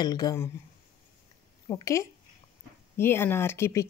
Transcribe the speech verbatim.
शलगम। ओके, ये अनार की पिक